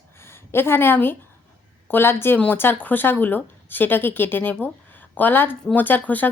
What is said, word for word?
এখানে আমি কলার যে মোচার খোসাগুলো সেটাকে কেটে নেব। কলার মোচার খোসা